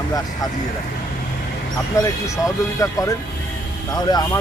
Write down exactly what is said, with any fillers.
আমরা সাজিয়ে রাখি। আপনারা একটু সহযোগিতা করেন, তাহলে আমার